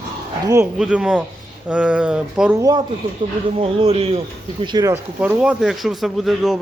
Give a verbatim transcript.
Двох будемо е, парувати, тобто будемо Глорію і Кучеряшку парувати, якщо все буде добре.